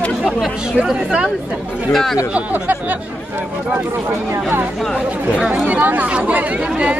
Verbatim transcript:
Ви записалися? Так.